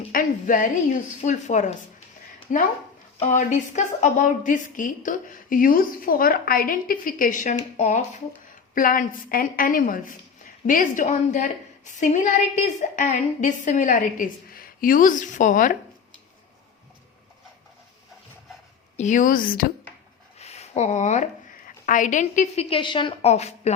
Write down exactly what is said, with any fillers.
and very useful for us. Now uh, discuss about this key. So used for identification of plants and animals based on their similarities and dissimilarities. Used for used for identification of plants